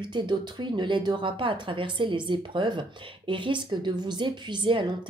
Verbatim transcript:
La difficulté d'autrui ne l'aidera pas à traverser les épreuves et risque de vous épuiser à long